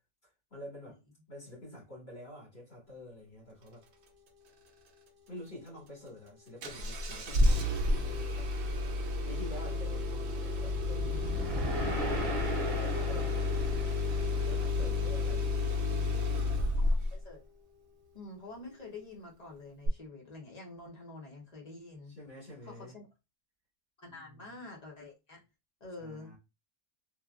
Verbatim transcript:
มันเลยเป็นแบบเป็นศิลปินสากลไปแล้วอ่ะเจฟซาเตอร์อะไรเงี้ยแต่เขาแบบไม่รู้สิถ้าลองไปเสิร์ชอะศิลปินอย่างนี้ปีที่แล้วอาจจะอืมเพราะว่าไม่เคยได้ยินมาก่อนเลยในชีวิตอะไรเงี้ยอย่างนนทนนท์อะยังเคยได้ยินใช่ไหมใช่ไหมเพราะเขาเช่นมานานมากอะไรอย่างเงี้ยเออ